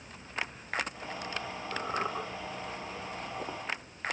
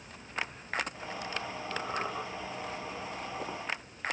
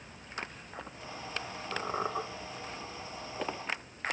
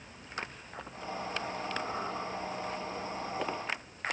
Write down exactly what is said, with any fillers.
(no speech)